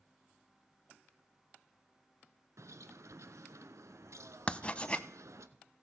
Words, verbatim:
(no speech)